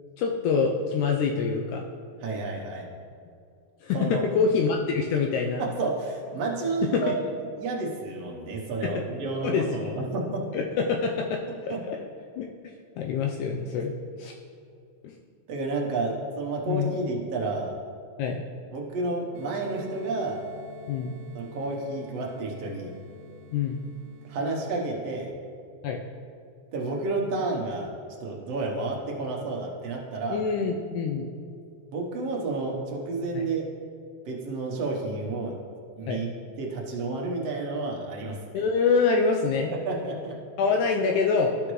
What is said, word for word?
ちょっと気まずいというか。はいはいはい。そのコーヒー待ってる人みたいな。あ、そう、待ちの時間嫌ですもんね、それは不良そうですよのことも。ね。ありますよね、それ。だからなんか、そのまあコーヒーうん。で言ったら、はい。僕の前の人が、うん。そのコーヒー配ってる人にうん。話しかけて、はい。で、僕のターンが、ちょっとどうやら回ってこなそうだってなったら、うん、うん。僕もその直はい。前で別の商品をはい。握って立ち止まるみたいなのはありますね。うーん、ありますね。買わないんだけど